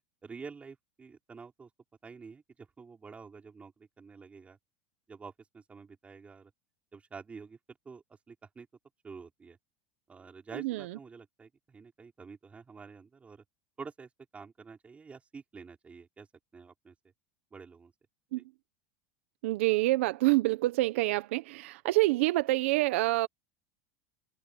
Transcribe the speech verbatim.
Real life की तनाव तो उसको पता ही नहीं है कि जब वो बड़ा होगा, जब नौकरी करने लगेगा, जब ऑफ़िस में समय बिताएगा और जब शादी होगी, फिर तो असली कहानी तो तब शुरू होती है। और ज़ाहिर-सी बात हुँ। है मुझे लगता है कि कहीं न कहीं कमी तो है हमारे अंदर और थोड़ा-सा इस पे काम करना चाहिए या सीख लेना चाहिए, कह सकते हैं अपने से, बड़े लोगों से। जी। जी, ये बात तो बिल्कुल सही कही आपने। अच्छा ये बताइए अ